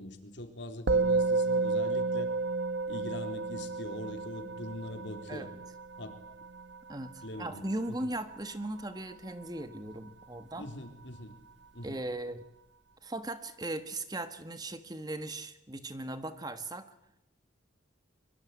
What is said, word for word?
Çok fazla kadın hastasına özellikle ilgilenmek istiyor. Oradaki o durumlara bakıyor. Evet. Hat evet. Ya, Jung'un yaklaşımını tabii tenzih ediyorum oradan. e, fakat e, psikiyatrinin şekilleniş biçimine bakarsak